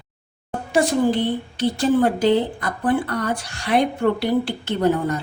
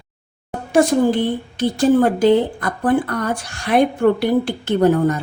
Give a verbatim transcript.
सप्तशृंगी किचनमध्ये आपण आज हाय प्रोटीन टिक्की बनवणार